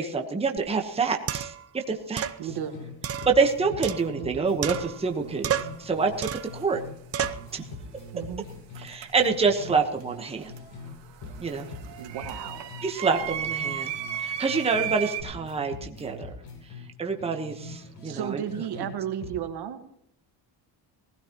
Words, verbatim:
something. You have to have facts. You have to have facts. But they still couldn't do anything. Oh, well, that's a civil case. So I took it to court. And it just slapped him on the hand. You know? Wow. He slapped him on the hand. Because, you know, everybody's tied together. Everybody's, you know. So did he ever leave you alone?